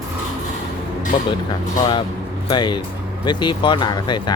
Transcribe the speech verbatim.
บ่เบิดครับเพราะว่าใส่เวทีฟอหนาก็ใส่